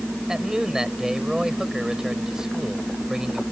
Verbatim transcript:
At noon that day, Roy Hooker returned to school, bringing a